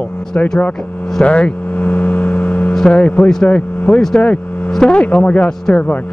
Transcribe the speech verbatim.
Stay, truck. Stay. Stay. Please stay. Please stay. Stay. Oh my gosh, it's terrifying.